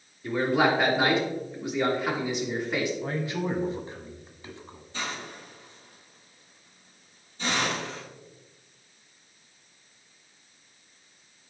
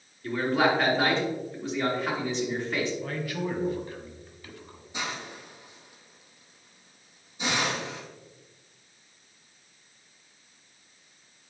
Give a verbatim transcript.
You were in black that night. It was the unhappiness in your face. I enjoy overcoming difficulties.